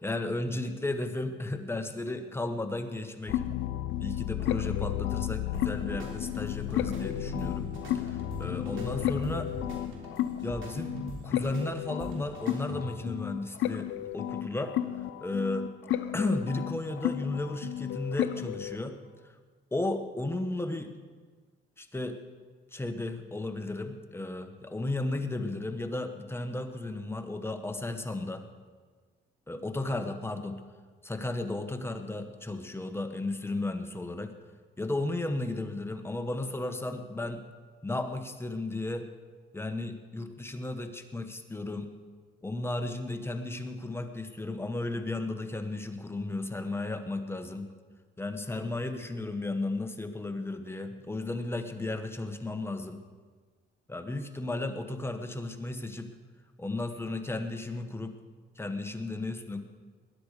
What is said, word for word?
Yani öncelikle hedefim dersleri kalmadan geçmek. İyi ki de proje patlatırsak güzel bir yerde staj yaparız diye düşünüyorum. Ee, ondan sonra ya bizim kuzenler falan var. Onlar da makine mühendisliği okudular. Ee, biri Konya'da Unilever şirketinde çalışıyor. O onunla bir işte şeyde olabilirim. Ee, onun yanına gidebilirim. Ya da bir tane daha kuzenim var. O da Aselsan'da. E, Otokar'da pardon. Sakarya'da Otokar'da çalışıyor. O da endüstri mühendisi olarak. Ya da onun yanına gidebilirim. Ama bana sorarsan ben ne yapmak isterim diye yani yurt dışına da çıkmak istiyorum. Onun haricinde kendi işimi kurmak da istiyorum. Ama öyle bir anda da kendi işim kurulmuyor. Sermaye yapmak lazım. Yani sermaye düşünüyorum bir yandan nasıl yapılabilir diye. O yüzden illaki bir yerde çalışmam lazım. Ya büyük ihtimalle Otokar'da çalışmayı seçip ondan sonra kendi işimi kurup kendi işimde ne üstüne